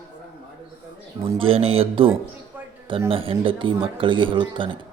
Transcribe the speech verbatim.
ಮುಂಜಾನೆ ಎದ್ದು ತನ್ನ ಹೆಂಡತಿ ಮಕ್ಕಳಿಗೆ ಹೇಳುತ್ತಾನೆ.